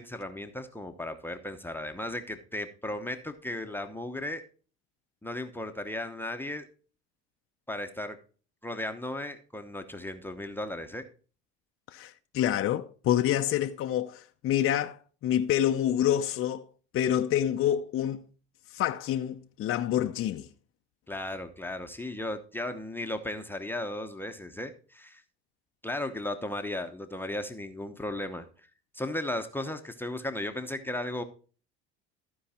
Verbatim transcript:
herramientas como para poder pensar. Además de que te prometo que la mugre no le importaría a nadie para estar rodeándome con ochocientos mil dólares, ¿eh? Claro, podría ser es como, mira, mi pelo mugroso, pero tengo un fucking Lamborghini. Claro, claro, sí, yo ya ni lo pensaría dos veces, ¿eh? Claro que lo tomaría, lo tomaría sin ningún problema. Son de las cosas que estoy buscando. Yo pensé que era algo